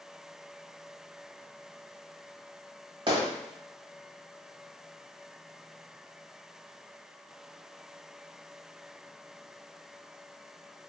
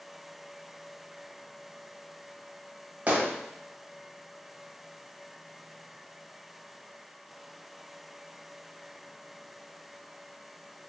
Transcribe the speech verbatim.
(no speech)